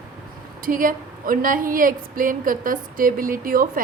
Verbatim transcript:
ठीक है, और ना ही ये एक्सप्लेन करता स्टेबिलिटी ऑफ